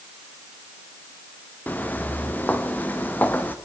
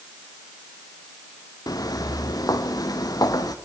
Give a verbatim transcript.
(no speech)